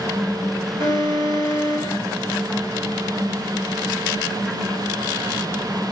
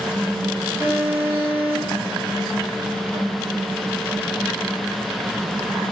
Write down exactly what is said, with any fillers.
(no speech)